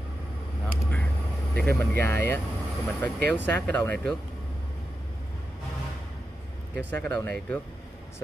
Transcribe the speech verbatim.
Đó. Thì khi mình gài á thì mình phải kéo sát cái đầu này trước, kéo sát cái đầu này trước